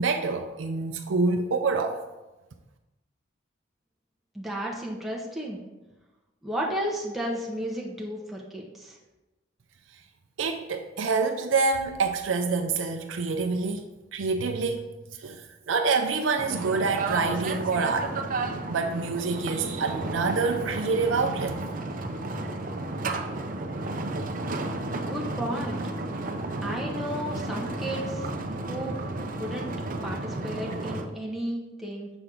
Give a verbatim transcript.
better in school overall. That's interesting. What else does music do for kids? It helps them express themselves creatively. Creatively, not everyone is good at writing or art, but music is another creative outlet. Good point. I know some kids who couldn't participate in anything